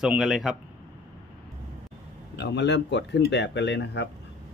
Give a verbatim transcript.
ทรงกันเลยครับเรามาเริ่มกดขึ้นแบบกันเลยนะครับ